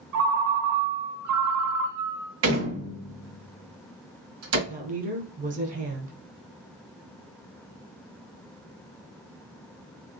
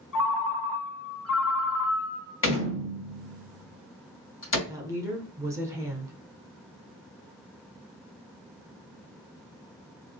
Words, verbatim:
That leader was at hand.